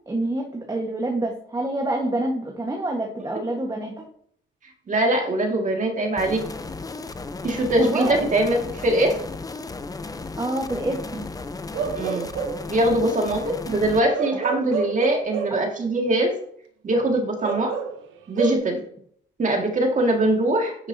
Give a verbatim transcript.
إن هي بتبقى للولاد بس، هل هي بقى للبنات كمان والّا بتبقى ولاد وبنات؟ لا، لأ، ولاد وبنات عيب عليكِ. الشو التشبيه ده بيتعمل في القسم. آه، في القسم. بياخدوا بصماتِك، ده دلوقتي الحمد لله إن بقى في جهاز بياخد البصمات digital. إحنا قبل كده كنا بنروح